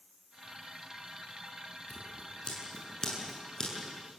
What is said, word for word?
(no speech)